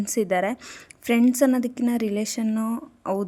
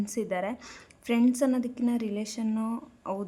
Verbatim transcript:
Friends ಇದ್ದಾರೆ. Friends ಅನ್ನೋದಕ್ಕಿಂತ relation ಹೌದು.